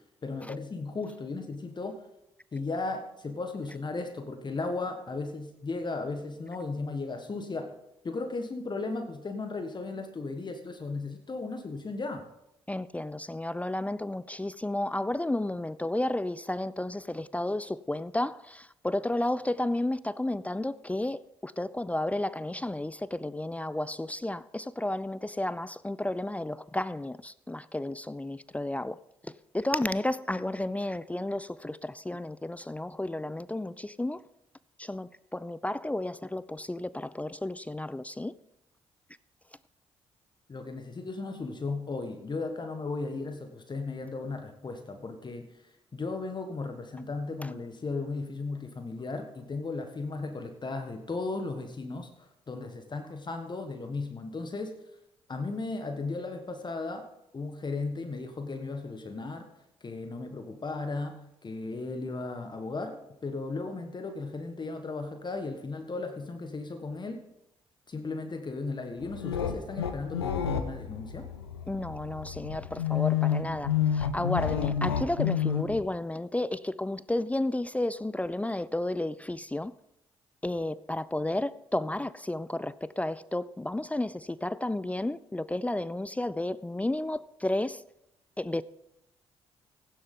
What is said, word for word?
pero me parece injusto. Yo necesito que ya se pueda solucionar esto, porque el agua a veces llega, a veces no, y encima llega sucia. Yo creo que es un problema que ustedes no han revisado bien las tuberías y todo eso. Necesito una solución ya. Entiendo, señor, lo lamento muchísimo. Aguárdeme un momento, voy a revisar entonces el estado de su cuenta. Por otro lado, usted también me está comentando que usted cuando abre la canilla me dice que le viene agua sucia. Eso probablemente sea más un problema de los caños, más que del suministro de agua. De todas maneras, aguárdeme, entiendo su frustración, entiendo su enojo y lo lamento muchísimo. Yo me, por mi parte voy a hacer lo posible para poder solucionarlo, ¿sí? Lo que necesito es una solución hoy. Yo de acá no me voy a ir hasta que ustedes me hayan dado una respuesta, porque yo vengo como representante, como les decía, de un edificio multifamiliar y tengo las firmas recolectadas de todos los vecinos donde se están quejando de lo mismo. Entonces, a mí me atendió la vez pasada un gerente y me dijo que él me iba a solucionar, que no me preocupara, que él iba a abogar, pero luego me entero que el gerente ya no trabaja acá y al final toda la gestión que se hizo con él simplemente quedó en el aire. Yo no sé, ¿ustedes están esperando que ponga una denuncia? No, no, señor, por favor, para nada. Aguárdeme. Aquí lo que me figura igualmente es que, como usted bien dice, es un problema de todo el edificio. Eh, para poder tomar acción con respecto a esto, vamos a necesitar también lo que es la denuncia de mínimo tres... Eh,